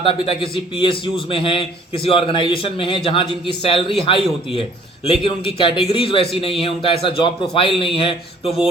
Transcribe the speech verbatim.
माता पिता किसी पीएसयूज में हैं, किसी ऑर्गेनाइजेशन में हैं जहां जिनकी सैलरी हाई होती है लेकिन उनकी कैटेगरीज वैसी नहीं है, उनका ऐसा जॉब प्रोफाइल नहीं है, तो वो